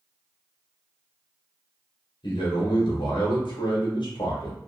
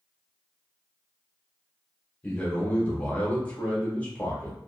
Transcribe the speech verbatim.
He had only the violet thread in his pocket,